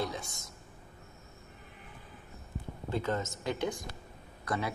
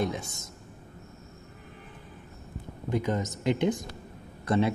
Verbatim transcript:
wireless because it is connected